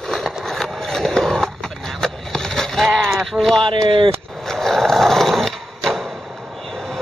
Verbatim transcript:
Ah, for water.